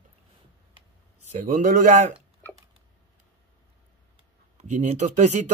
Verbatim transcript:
Segundo lugar, quinientos pesitos.